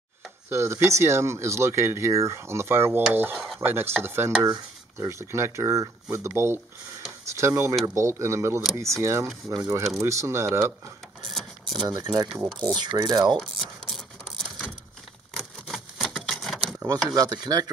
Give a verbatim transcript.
So the P C M is located here on the firewall, right next to the fender. There's the connector with the bolt. It's a ten millimeter bolt in the middle of the P C M. I'm going to go ahead and loosen that up, and then the connector will pull straight out. And once we've got the connector